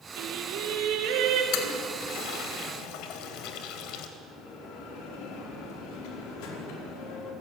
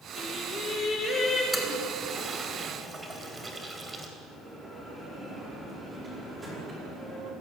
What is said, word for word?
(no speech)